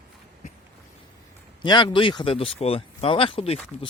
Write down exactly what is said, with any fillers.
Як доїхати до школи? Та легко доїхати до школи.